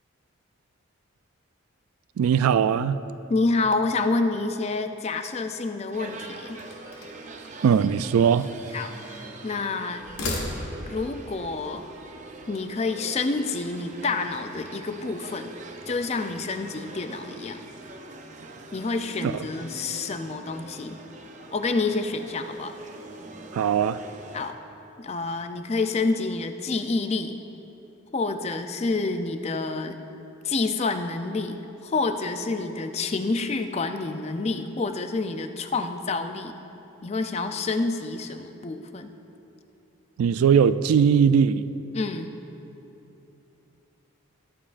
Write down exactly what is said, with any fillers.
你好啊。你好，我想问你一些假设性的问题。嗯，你说。好，那如果你可以升级你大脑的一个部分，就像你升级电脑一样，你会选择嗯，什么东西？我给你一些选项，好不好？好啊。好，呃，你可以升级你的记忆力，或者是你的计算能力，或者是你的情绪管理能力，或者是你的创造力。你会想要升级什么部分？你说有记忆力，嗯，